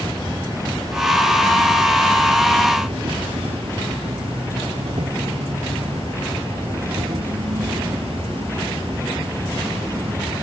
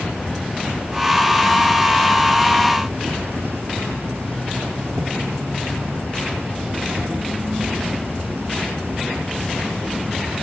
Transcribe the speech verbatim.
(no speech)